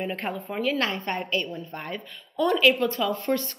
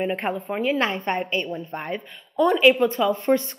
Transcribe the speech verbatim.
California nine five eight one five on April twelfth for school.